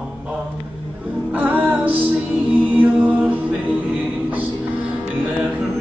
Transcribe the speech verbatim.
I'll see your face in every